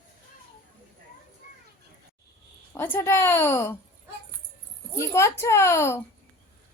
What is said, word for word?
ও ছোট কি করছো?